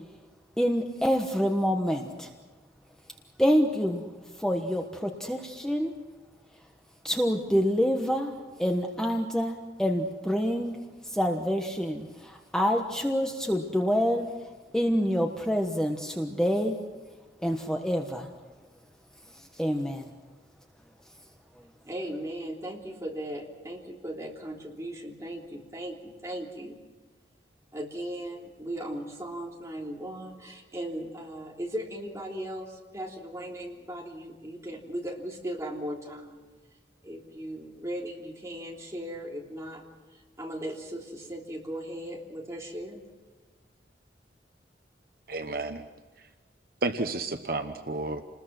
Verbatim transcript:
in every moment. Thank you for your protection to deliver and answer and bring salvation. I choose to dwell in your presence today and forever. Amen. Amen. Thank you for that. Thank you for that contribution. Thank you, thank you, thank you. Again, we are on Psalms ninety-one. And uh, is there anybody else, Pastor Dwayne, anybody you, you can, we got, we still got more time. If you ready, you can share. If not, I'm going to let Sister Cynthia go ahead with her share. Amen. Thank you, Sister Pam, for